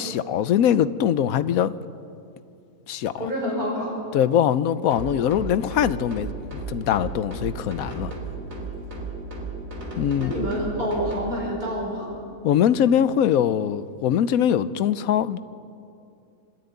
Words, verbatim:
小，所以那个洞洞还比较小，不是很好搞。对，不好弄，不好弄，有的时候连筷子都没这么大的洞，所以可难了。嗯。那你们藕好买得到吗？我们这边会有，我们这边有中超。